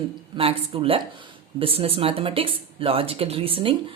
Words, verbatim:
மேக்ஸ்க்கு உள்ள business mathematics, logical reasoning,